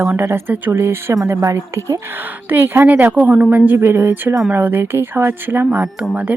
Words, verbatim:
ঘন্টা রাস্তা চলে এসেছে আমাদের বাড়ির থেকে। তো এখানে দেখো হনুমানজি বের হয়েছিল, আমরা ওদেরকেই খাওয়াচ্ছিলাম। আর তোমাদের